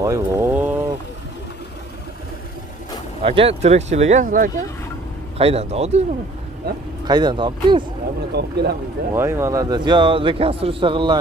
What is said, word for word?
Voy-voy. Aka, tirikchilik sizlar aka? Qaydan topdingiz buni? Ha? Qaydan topdingiz? Buni topib kelamiz-da. Voy, malades. Yo, rekonstruksiya qilingan